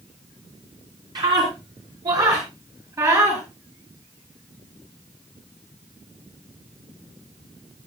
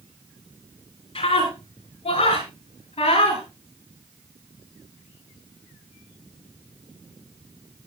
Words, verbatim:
Ah! Wah! Ah!